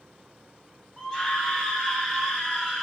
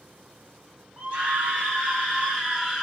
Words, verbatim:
(no speech)